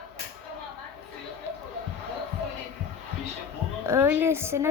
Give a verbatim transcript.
Öylesine